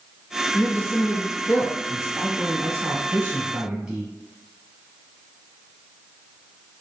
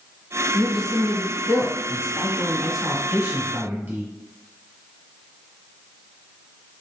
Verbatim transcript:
Near the Dinwiddie Bill and Cycle and Ice All Haitian Flag in D.